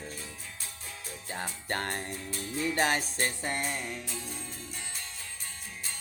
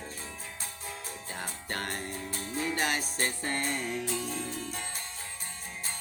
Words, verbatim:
จากใจไม่ได้เสียแสง